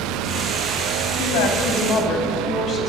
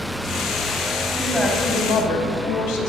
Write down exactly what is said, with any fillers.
Back to the rubber, forces